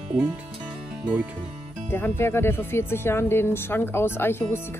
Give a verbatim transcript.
und Leuten. Der Handwerker, der vor vierzig Jahren den Schrank aus Eiche rustikal